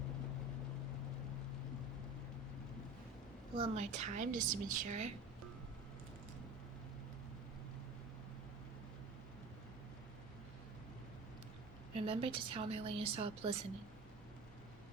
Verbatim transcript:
One more time, just to be sure. Remember to tell me when you stop listening.